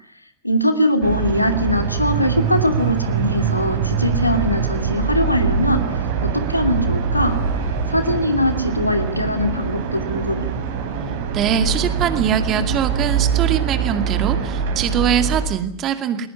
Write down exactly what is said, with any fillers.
인터뷰로 이야기나 추억을 효과적으로 정리해서 주제 체험을 자칫 활용하려면 어떻게 하면 좋을까? 사진이나 지도와 연결하는 방법도 궁금해. 네, 수집한 이야기와 추억은 스토리맵 형태로 지도에 사진, 짧은 글,